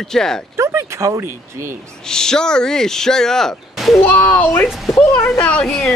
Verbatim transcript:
Jack. Don't be Cody, jeez. Sorry, shut up. Whoa, it's pouring out here.